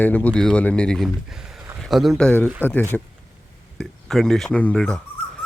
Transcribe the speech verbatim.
അതിന് പുതിയതുപോലെ തന്നെ ഇരിക്കുന്നുണ്ട്. അതും ടയർ അത്യാവശ്യം കണ്ടീഷൻ ഉണ്ട് കേട്ടോ.